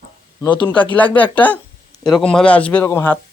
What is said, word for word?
নতুন কাকি লাগবে একটা, এরকমভাবে আসবে, এরকম হাত